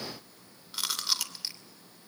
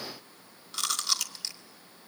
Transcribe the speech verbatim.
(no speech)